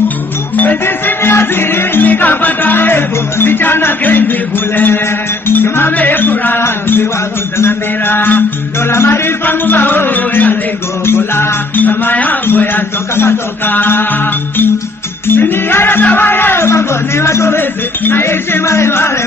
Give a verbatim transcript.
Ni